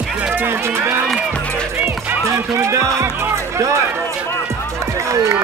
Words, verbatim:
Got Cam coming down. Cam coming down. Dot. Oh.